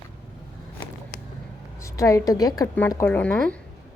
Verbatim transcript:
ಸ್ಟ್ರೈಟಿಗೆ cut ಮಾಡ್ಕೊಳ್ಳೋಣ.